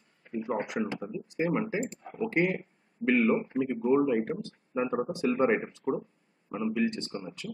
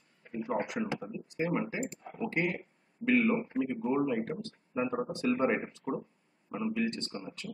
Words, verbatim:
దీంట్లో ఆప్షన్ ఉంటుంది సేమ్ అంటే ఒకే బిల్లో మీకు గోల్డ్ ఐటమ్స్ దాని తర్వాత సిల్వర్ ఐటమ్స్ కూడా మనం బిల్ చేసుకొనొచ్చు